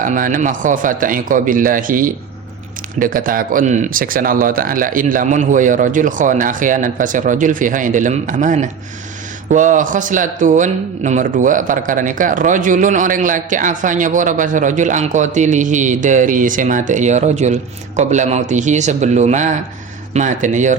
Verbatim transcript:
amana makhafata iqabillahi dekatakon siksan Allah Ta'ala in lamun huwa ya rajul khana khianat fasir rajul fiha ing dalam amanah. Wa khoslatun nomor dua perkara nikah rajulun orang laki afanya pora pas rajul angkotilihi dari semate ya rajul qabla mautihi sebelum mati ya